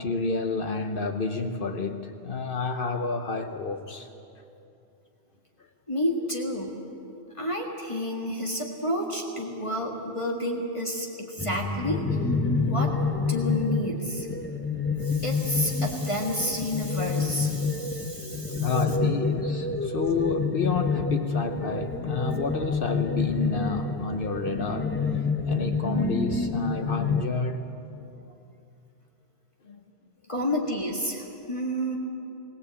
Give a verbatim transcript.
material and a vision for it. Uh, I have uh, high hopes. Me too. I think his approach to world building is exactly what Dune needs. It's a dense universe. Ah, it is. So, beyond epic sci-fi, uh, what else have been uh, on your radar? Any comedies uh, you have enjoyed? Comedies. Hmm,